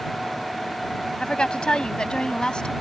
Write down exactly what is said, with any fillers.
I forgot to tell you that during the last